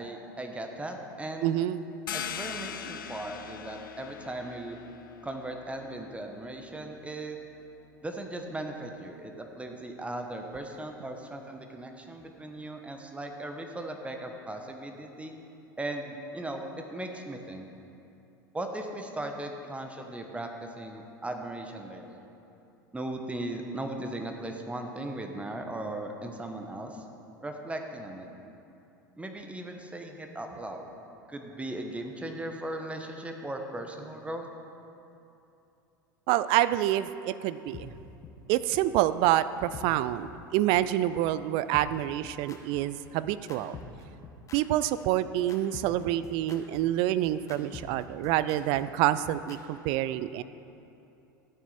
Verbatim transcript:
I get that, and Mm-hmm. it's very amazing part is that every time you convert envy into admiration, it doesn't just benefit you; it uplifts the other person or strengthens the connection between you, and it's like a ripple effect of positivity. And you know, it makes me think: what if we started consciously practicing admiration daily? Noti- noticing at least one thing we admire or in someone else, reflecting on it, maybe even saying it out loud, could be a game changer for relationship or personal growth. Well, I believe it could be. It's simple but profound. Imagine a world where admiration is habitual. People supporting, celebrating, and learning from each other rather than constantly comparing